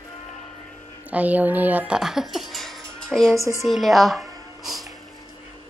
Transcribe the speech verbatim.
Ayaw niya yata. Ayaw sa sili, ah.